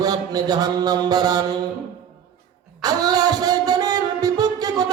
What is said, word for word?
আপনি জাহান্নাম বাড়ান। আল্লাহ শয়তানের বিপক্ষে কথা